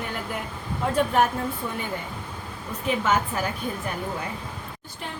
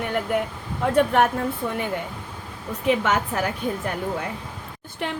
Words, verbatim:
लग गए और जब रात में हम सोने गए उसके बाद सारा खेल चालू हुआ है। उस टाइम